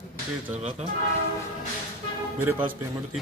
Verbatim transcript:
दे रहा था, मेरे पास पेमेंट थी